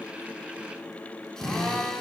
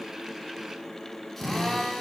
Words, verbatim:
(no speech)